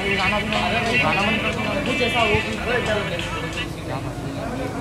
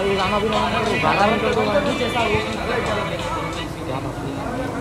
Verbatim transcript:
गाना भी नहीं जैसा वो